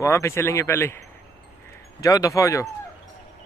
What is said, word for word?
वहाँ पे चलेंगे पहले। जाओ दफा हो जाओ।